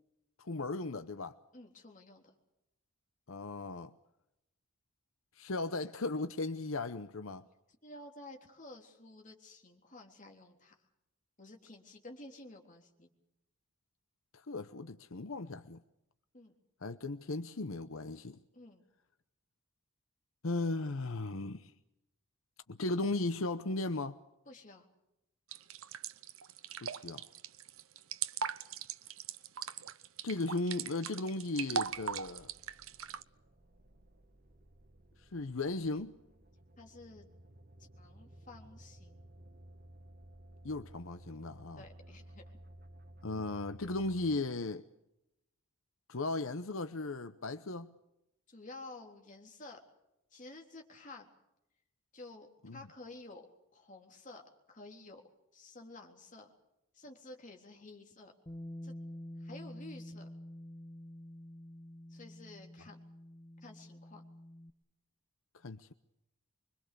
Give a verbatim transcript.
出门儿用的，对吧？嗯，出门用的。哦，是要在特殊天气下用是吗？是要在特殊的情况下用它，不是天气，跟天气没有关系。特殊的情况下用，嗯还跟天气没有关系。嗯，嗯，这个东西需要充电吗？不需要。不需要。这个兄，呃，这个东西的是圆形，它是长方形。又是长方形的啊。对。呃，这个东西主要颜色是白色。主要颜色其实是看，就它嗯，可以有红色，可以有深蓝色，甚至可以是黑色，这还有绿色，所以是看看情况。看清。